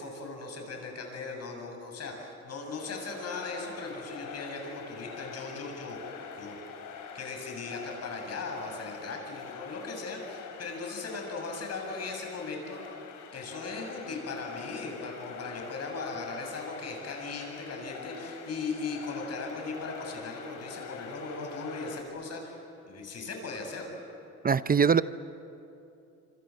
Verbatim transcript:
fósforo, no se prende el candela, no, no, no, o sea, no, no sé hacer nada de eso, pero entonces yo estoy allá como turista, yo, yo, yo, yo, que decidí acá para allá, o hacer el trekking, o lo que sea, pero entonces se me antojó hacer algo en ese momento. Eso es útil para mí, para, para yo poder agarrar esa agua que es caliente, caliente, y, y colocar algo allí para cocinar, como dice, poner los huevos duros y esas cosas, y sí se puede hacer. Es que yo te lo